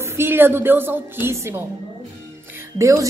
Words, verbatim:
filha do Deus Altíssimo. Deus